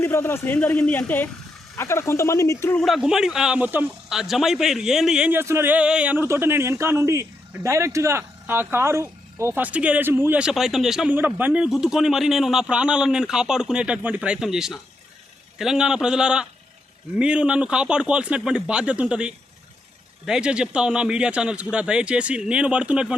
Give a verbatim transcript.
ప్రాంతంలో అసలు ఏం జరిగింది అంటే అక్కడ కొంతమంది మిత్రులు కూడా గుమ్మడి మొత్తం జమ అయిపోయారు. ఏంది ఏం చేస్తున్నారు ఏ ఏ అనుడితోటి నేను వెనక నుండి డైరెక్ట్గా ఆ కారు ఓ ఫస్ట్ గేర్ వేసి మూవ్ చేసే ప్రయత్నం చేసిన. ముంగట బండిని గుద్దుకొని మరి నేను నా ప్రాణాలను నేను కాపాడుకునేటటువంటి ప్రయత్నం చేసిన. తెలంగాణ ప్రజలారా, మీరు నన్ను కాపాడుకోవాల్సినటువంటి బాధ్యత ఉంటుంది. దయచేసి చెప్తా ఉన్నా మీడియా ఛానల్స్ కూడా, దయచేసి నేను పడుతున్నటువంటి